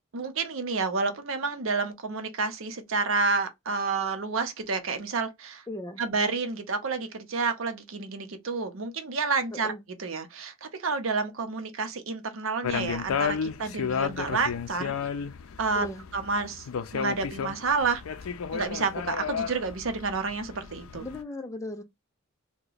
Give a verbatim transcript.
Mungkin ini ya, walaupun memang dalam komunikasi secara, eee, luas gitu ya, kayak misal Iya. ngabarin gitu, "Aku lagi kerja, aku lagi gini gini," gitu, mungkin dia lancar Mhm. gitu ya. Tapi kalau dalam komunikasi internalnya ya, antara Ambiental, kita dan dia ciudad nggak lancar, residencial, eee, Iya. terutama s doceavo menghadapi piso. masalah, Ya chicos, voy a nggak bisa aku Kak, comenzar a aku jujur grabar. nggak bisa dengan orang yang seperti itu. Bener bener.